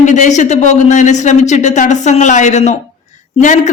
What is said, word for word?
വിദേശത്ത് പോകുന്നതിന് ശ്രമിച്ചിട്ട് തടസ്സങ്ങളായിരുന്നു. ഞാൻ